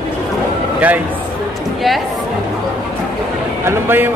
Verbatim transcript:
Guys. Yes? Ano ba yung